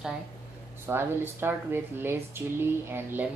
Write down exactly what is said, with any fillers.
time. So I will start with less chili and lemon.